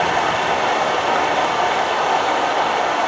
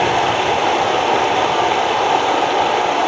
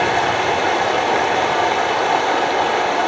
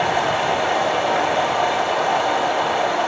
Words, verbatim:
(no speech)